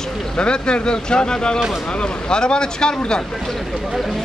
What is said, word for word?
Mehmet nerede uçak? Mehmet araba, araba. Arabanı çıkar buradan.